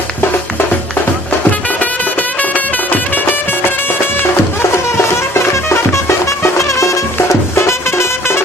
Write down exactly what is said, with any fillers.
(no speech)